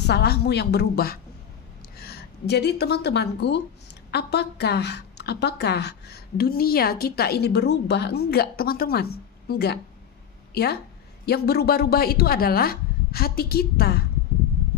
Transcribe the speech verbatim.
salahmu yang berubah. Jadi teman-temanku, apakah apakah dunia kita ini berubah? Enggak, teman-teman, enggak. Ya, yang berubah-ubah itu adalah hati kita.